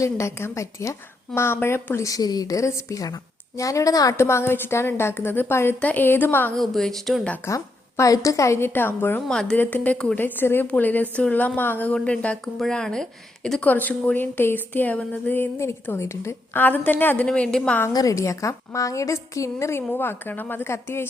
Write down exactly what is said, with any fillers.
ഉണ്ടാക്കാൻ പറ്റിയ മാമ്പഴ പുളിശ്ശേരിയുടെ റെസിപ്പി കാണാം. ഞാനിവിടെ നാട്ടുമാങ്ങ വെച്ചിട്ടാണ് ഉണ്ടാക്കുന്നത്. പഴുത്ത ഏത് മാങ്ങ ഉപയോഗിച്ചിട്ടും ഉണ്ടാക്കാം. പഴുത്ത് കഴിഞ്ഞിട്ടാകുമ്പോഴും മധുരത്തിൻ്റെ കൂടെ ചെറിയ പുളിരസമുള്ള മാങ്ങ കൊണ്ട് ഉണ്ടാക്കുമ്പോഴാണ് ഇത് കുറച്ചും കൂടിയും ടേസ്റ്റി ആവുന്നത് എന്ന് എനിക്ക് തോന്നിയിട്ടുണ്ട്. ആദ്യം തന്നെ അതിനു വേണ്ടി മാങ്ങ റെഡിയാക്കാം. മാങ്ങയുടെ സ്കിന്ന് റിമൂവ് ആക്കണം. അത് കത്തി വെച്ച്